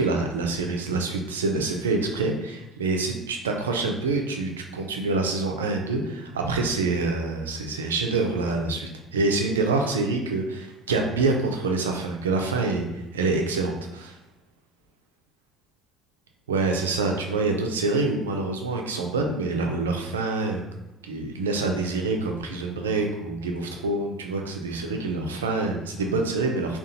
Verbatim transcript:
la, la série, la suite. C'est c'est fait exprès, mais si tu t'accroches un peu et tu, tu continues la saison un et deux, après c'est euh, c'est c'est un chef-d'œuvre la, la suite. Et c'est une des rares séries que, qui a bien contrôlé sa fin, que la fin est, elle est excellente. Ouais, c'est ça, tu vois, il y a d'autres séries où malheureusement qui sont bonnes, mais leur, leur fin euh, qui laisse à désirer comme Prison Break ou Game of Thrones, tu vois que c'est des séries qui leur fin, c'est des bonnes séries, mais leur